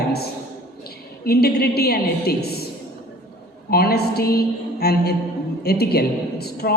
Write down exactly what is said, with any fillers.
integrity and ethics, honesty and eth- ethical, strong